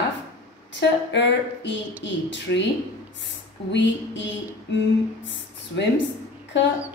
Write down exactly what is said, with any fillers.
T R E E tree, S W E E M swims, K